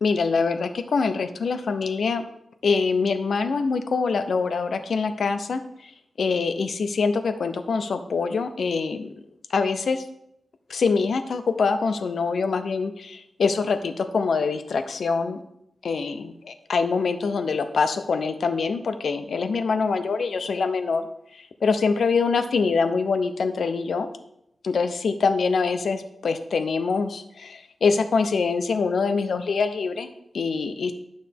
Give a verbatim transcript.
Mira, la verdad que con el resto de la familia, eh, mi hermano es muy colaborador aquí en la casa, eh, y sí siento que cuento con su apoyo. Eh, a veces, si mi hija está ocupada con su novio, más bien esos ratitos como de distracción, eh, hay momentos donde los paso con él también, porque él es mi hermano mayor y yo soy la menor, pero siempre ha habido una afinidad muy bonita entre él y yo. Entonces sí, también a veces pues tenemos esa coincidencia en uno de mis dos días libres y,